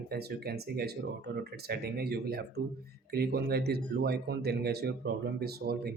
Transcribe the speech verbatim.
As you can see guys, your auto rotate setting is, you will have to click on guys this blue icon, then guys your problem is solved.